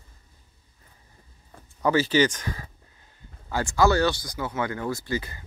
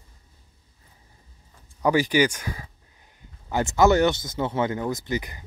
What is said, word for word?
Aber ich gehe jetzt als allererstes nochmal den Ausblick